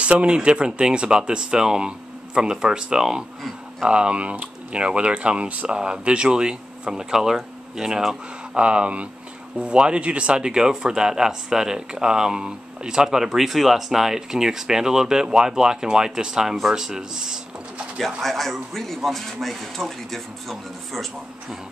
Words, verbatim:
So many different things about this film from the first film. Um, you know, whether it comes uh, visually from the color, you know. Um, why did you decide to go for that aesthetic? Um, you talked about it briefly last night. Can you expand a little bit? Why black and white this time versus... Yeah, I, I really wanted to make a totally different film than the first one. Mm-hmm.